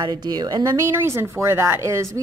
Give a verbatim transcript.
how to do. And the main reason for that is we